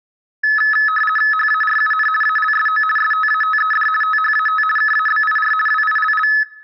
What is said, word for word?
(no speech)